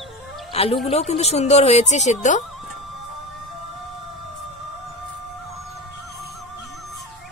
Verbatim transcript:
আলুগুলোও কিন্তু সুন্দর হয়েছে সেদ্ধ।